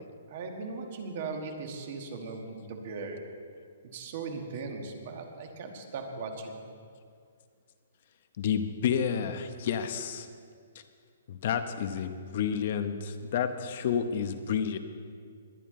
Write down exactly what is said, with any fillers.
I've been watching the latest season of The Bear. It's so intense, but I can't stop watching. The Bear, yes. That is a brilliant, that show is brilliant.